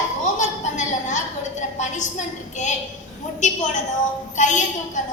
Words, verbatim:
Homework பண்ணலைன்னா கொடுக்குற punishment இருக்கே, முட்டி போடணும், கையை தூக்கணும்.